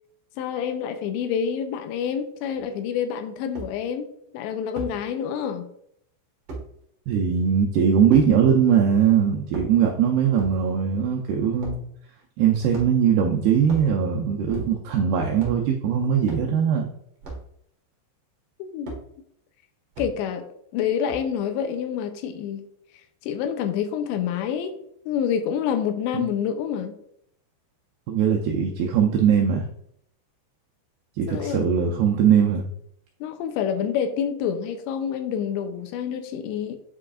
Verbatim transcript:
Sao em lại phải đi với bạn em? Sao em lại phải đi với bạn thân của em? Lại là là con gái nữa. Thì chị cũng biết nhỏ Linh mà, chị cũng gặp nó mấy lần rồi, nó kiểu em xem nó như đồng chí rồi, kiểu một thằng bạn thôi chứ cũng không có gì hết á. Kể cả đấy là em nói vậy nhưng mà chị chị vẫn cảm thấy không thoải mái ấy. Dù gì cũng là một nam một nữ mà. Có nghĩa là chị chị không tin em à? Chị Sao thật em sự là không tin em à? Nó không phải là vấn đề tin tưởng hay không, em đừng đổ sang cho chị.